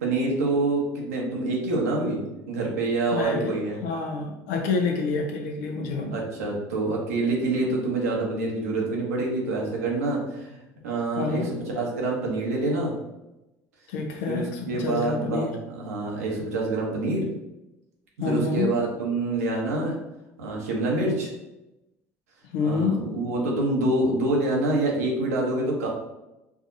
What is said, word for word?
पनीर तो कितने तुम एक ही हो ना अभी घर पे या मैं और भी अके, कोई है? हाँ अकेले के लिए, अकेले के लिए मुझे बना। अच्छा, तो अकेले के लिए तो तुम्हें ज़्यादा पनीर की जरूरत भी नहीं पड़ेगी, तो ऐसा करना, एक हाँ सौ पचास ग्राम पनीर ले लेना। ठीक है, फिर एक सौ उसके पचास बाद ग्राम बा, पनीर। हाँ एक सौ पचास ग्राम पनीर। फिर उसके हम्म। बाद तुम ले आना अ, शिमला मिर्च। अ, हम्म। वो तो तुम दो दो ले आना, या एक भी डालोगे तो